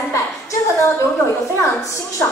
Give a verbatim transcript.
三百，这个呢拥有一个非常清爽